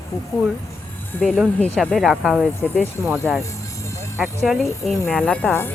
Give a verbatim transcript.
কুকুর বেলুন হিসাবে রাখা হয়েছে, বেশ মজার। অ্যাকচুয়ালি এই মেলাটা